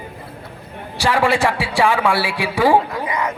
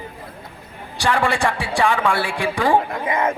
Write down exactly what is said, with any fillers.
চার বলে চারটি চার মারলে কিন্তু